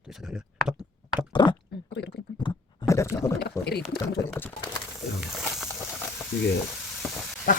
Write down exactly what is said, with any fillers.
이게 딱